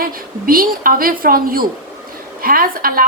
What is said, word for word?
being away from you has allowed